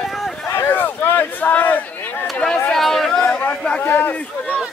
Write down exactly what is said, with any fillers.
Inside. Yes, Alan. Watch back, Andy.